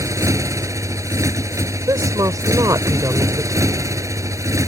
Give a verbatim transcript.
This must not be done with the teeth.